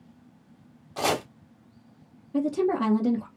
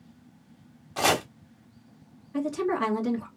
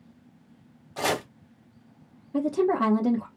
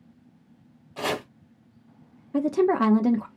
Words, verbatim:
By the timber island in